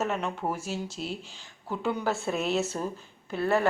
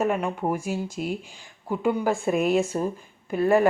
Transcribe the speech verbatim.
దేవతలను పూజించి కుటుంబ శ్రేయస్సు, పిల్లల